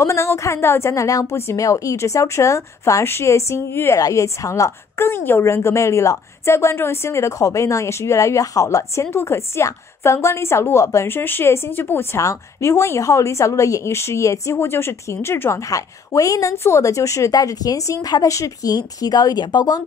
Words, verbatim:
我们能够看到贾乃亮不仅没有意志消沉，反而事业心越来越强了，更有人格魅力了，在观众心里的口碑呢也是越来越好了，前途可期啊。反观李小璐本身事业心就不强，离婚以后李小璐的演艺事业几乎就是停滞状态，唯一能做的就是带着甜心拍拍视频，提高一点曝光度。